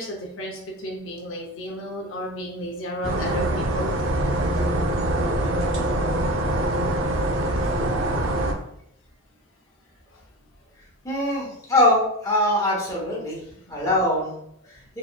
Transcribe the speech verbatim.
There's a difference between being lazy alone or being lazy around other people. Hmm. Oh, uh, absolutely. Alone.